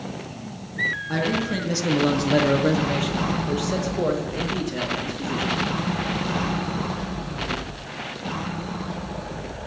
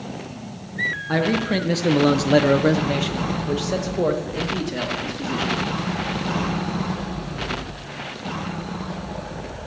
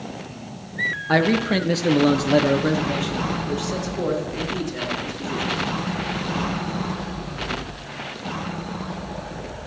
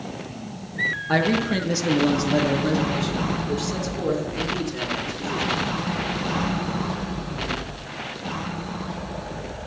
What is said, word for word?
I reprint Mister Malone's letter of resignation, which sets forth in detail his position.